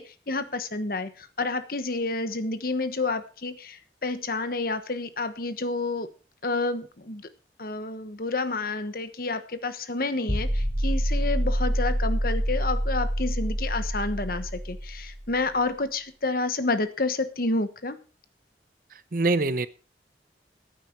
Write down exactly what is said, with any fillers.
यहाँ पसंद आए और आपकी ज़ि ज़िंदगी में जो आपकी पहचान है या फिर आप ये जो अ, द अ, बुरा मानते हैं कि आपके पास समय नहीं है कि इसे बहुत ज़्यादा कम करके आप आपकी ज़िंदगी आसान बना सकें। मैं और कुछ तरह से मदद कर सकती हूँ क्या? नहीं, नहीं, नहीं।